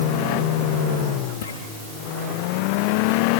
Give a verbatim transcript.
(no speech)